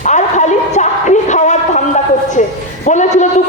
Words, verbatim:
আর খালি চাকরি খাওয়ার ধান্দা করছে। বলেছিল